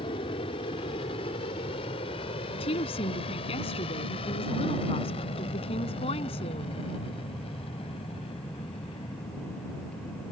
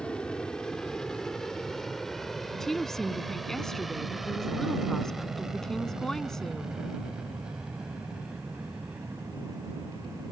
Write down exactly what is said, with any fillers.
Tina seemed to think yesterday that there was little prospect of the twins going soon.